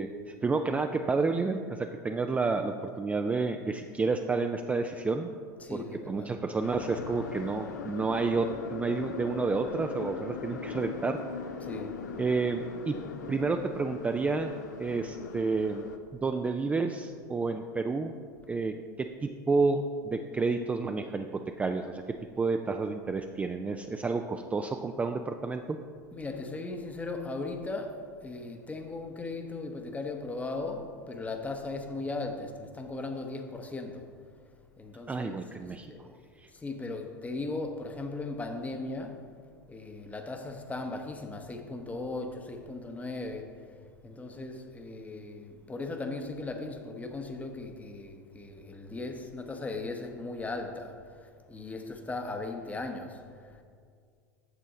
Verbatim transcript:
Primero que nada, qué padre, Oliver, o sea, que tengas la, la oportunidad de, de siquiera estar en esta decisión, Sí, porque para muchas totalmente. personas es como que no, no hay, ot- no hay de uno de otras, o apenas tienen que rentar. Sí. Eh, y primero te preguntaría, este, ¿dónde vives o en Perú, eh, qué tipo de créditos manejan hipotecarios? O sea, ¿qué tipo de tasas de interés tienen? ¿Es, es algo costoso comprar un departamento? Mira, te soy bien sincero, ahorita eh, tengo un crédito hipotecario aprobado, pero la tasa es muy alta, est- me están cobrando diez por ciento. Ah, igual Entonces, que en México. este, sí, pero te digo, por ejemplo, en pandemia eh, las tasas estaban bajísimas, seis punto ocho, seis punto nueve. Entonces, eh, por eso también sé que la pienso, porque yo considero que, que- que el diez, una tasa de diez es muy alta y esto está a veinte años.